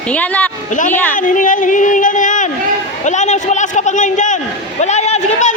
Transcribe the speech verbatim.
Hinga, nak! Wala Hinga. na yan! Hiningal, hiningal na yan! Wala na, mas malakas ka pa ngayon dyan! Wala yan! Sige pa!